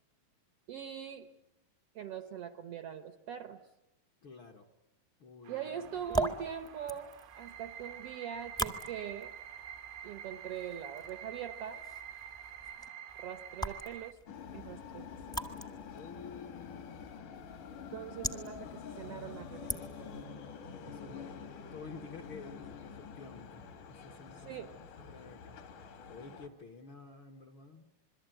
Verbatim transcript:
y que no se la comieran los perros. Claro. Uy, y ahí estuvo un tiempo hasta que un día llegué y encontré la reja abierta, rastro de pelos y rastro de sangre. Entonces se me hace que se cenaron alrededor. Todo indica que efectivamente. Sí. Oye, qué pena, en verdad.